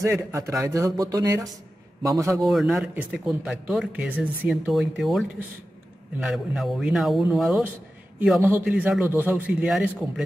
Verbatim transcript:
hacer a través de esas botoneras, vamos a gobernar este contactor que es en ciento veinte voltios en la, en la bobina A uno A dos, y vamos a utilizar los dos auxiliares completamente